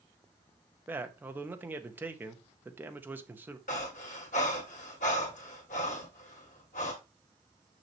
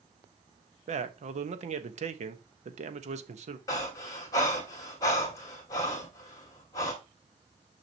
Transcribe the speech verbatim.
fact, although nothing had been taken, the damage was considerable.